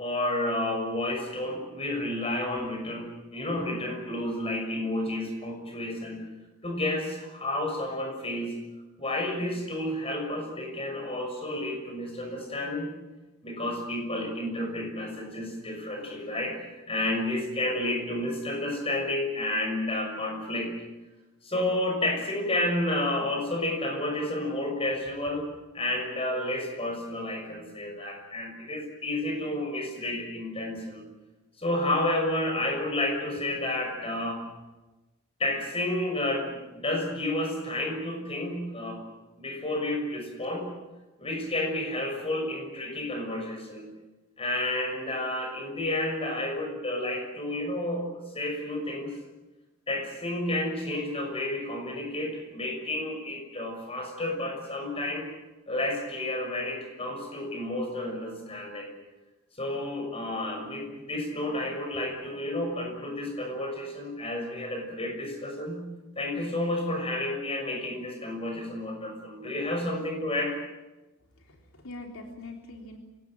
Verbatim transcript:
or uh, voice tone, we rely on written, you know, written clues like emojis, punctuation to guess how someone feels. While these tools help us, they can also lead to misunderstanding because people interpret messages differently, right? And this can lead to misunderstanding and uh, conflict. So texting can uh, also make conversation more casual and uh, less personal, I can say that, and it is easy to misread intention. So, however, I would like to say that uh, texting uh, does give us time to think uh, before we respond, which can be helpful in tricky conversation. And uh, in the end, I would uh, like to, you know, say few things. Texting can change the way we communicate, making it uh, faster but sometimes less clear when it comes to emotional understanding. So, uh, with this note, I would like to you know conclude this conversation as we had a great discussion. Thank you so much for having me and making this conversation wonderful. Do you have something to add? Yeah, definitely.